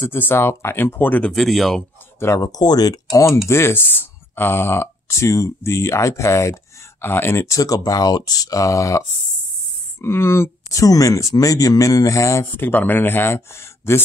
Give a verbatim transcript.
tested this out. I imported a video that I recorded on this uh, to the iPad, uh, and it took about uh, f- mm, two minutes, maybe a minute and a half. Take about a minute and a half. This